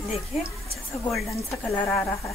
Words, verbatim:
देखिए अच्छा सा गोल्डन सा कलर आ रहा है।